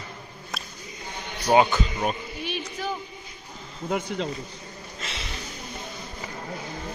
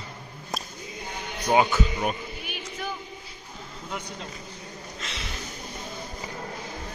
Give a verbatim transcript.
rock rock उधर से जाओ उधर